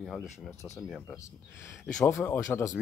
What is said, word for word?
Wie halte ich denn jetzt das Handy am besten? Ich hoffe, euch hat das Video